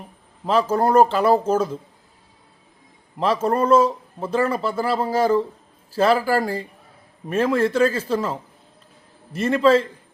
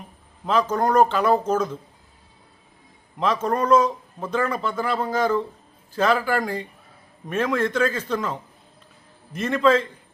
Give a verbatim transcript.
మా కులంలో కలవకూడదు. మా కులంలో ముద్రగడ పద్మనాభం గారు చేరటాన్ని మేము వ్యతిరేకిస్తున్నాం. దీనిపై